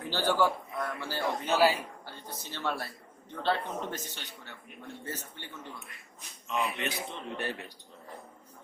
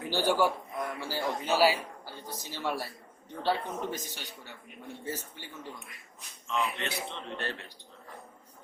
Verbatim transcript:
অভিনয় জগত মানে অভিনয় লাইন আর যেটা সিনেমার লাইন দুটার কোনটো বেশি চয়েস করে আপনি মানে বেস্ট বলি কোনটো ভাবে? হ্যাঁ বেস্ট তো দুইটাই বেস্ট।